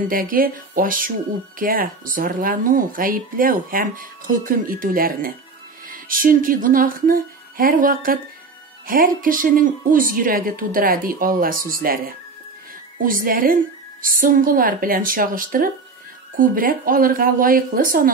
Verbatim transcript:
Дәге ашу, үпкә, зарлану, гаепләү һәм хөкем итүләрне. Чөнки гынахны һәр вакыт һәр кешенең үз йөрәге тудыра, ди Алла сүзләре. Үзләрен соңгылар белән чагыштырып, күбрәк алырга лаеклы санау